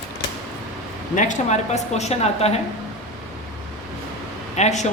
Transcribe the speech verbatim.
next हमारे पास question आता है, एज शो